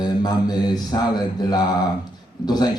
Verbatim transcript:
Mamy salę dla, do zajęć